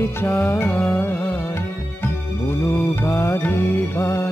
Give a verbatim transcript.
চাই মনো বাড়ি